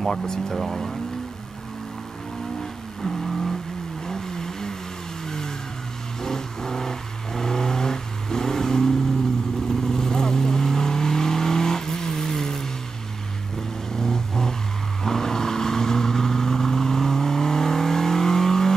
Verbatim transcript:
Markus sieht er auch.